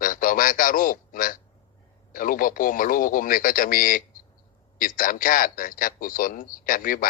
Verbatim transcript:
นะต่อมาก็รูปนะรูปภูมิรูปภูมิเนี่ยก็จะมีจิตสามชาตินะชาติกุศลชาติวิบาก